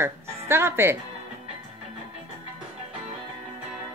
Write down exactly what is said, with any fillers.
Stop it!